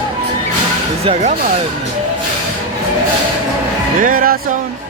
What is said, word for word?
እዛ ጋር ማለት ነው። የራሳውን